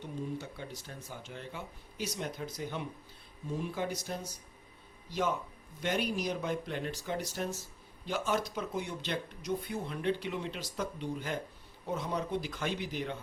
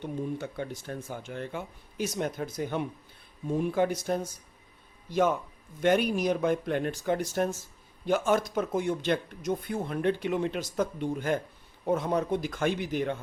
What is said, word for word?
तो मून तक का डिस्टेंस आ जाएगा। इस मेथड से हम मून का डिस्टेंस या वेरी नियर बाय प्लैनेट्स का डिस्टेंस या अर्थ पर कोई ऑब्जेक्ट जो फ्यू हंड्रेड किलोमीटर्स तक दूर है और हमारे को दिखाई भी दे रहा